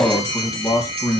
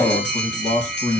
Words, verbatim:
for, for his lost dream.